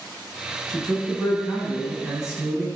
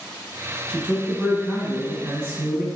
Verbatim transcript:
She took the bird kindly and smoothed